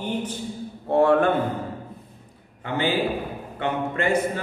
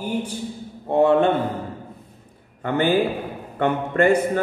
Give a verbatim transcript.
each column हमें compress